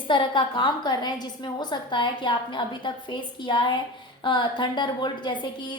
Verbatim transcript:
इस तरह का काम कर रहे हैं जिसमें हो सकता है कि आपने अभी तक फेस किया है थंडरबोल्ट, जैसे कि